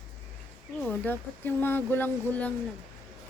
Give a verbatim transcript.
Oh, dapat yung mga gulang-gulang lang.